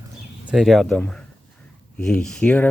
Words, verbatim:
Це рядом гейхера.